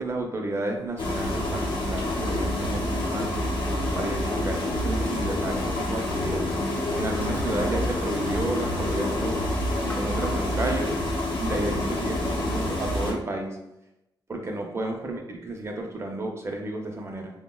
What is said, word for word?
que las autoridades nacionales de salud para identificar de máximo en algunas ciudades ya se prohibió la corrida en otras en calles y la identificación a todo el país, porque no podemos permitir que se sigan torturando seres vivos de esa manera.